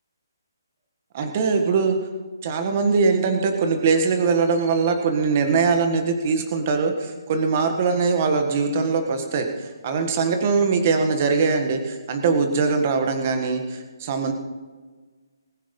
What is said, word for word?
అంటే ఇప్పుడు చాలామంది ఏంటంటే కొన్ని ప్లేసులకి వెళ్ళడం వల్ల కొన్ని నిర్ణయాలనేది తీసుకుంటారు. కొన్ని మార్పులనేవి వాళ్ళ జీవితంలోకొస్తాయి. అలాంటి సంఘటనలు మీకేమన్నా జరిగాయండి? అంటే ఉద్యోగం రావడం గానీ, సమ